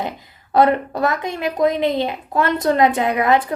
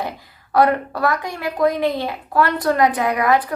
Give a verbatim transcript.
है और वाकई में कोई नहीं है, कौन सुनना चाहेगा। आजकल